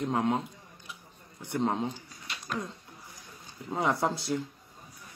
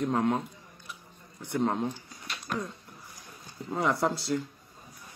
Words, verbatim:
C'est maman. C'est maman. Comment la femme c'est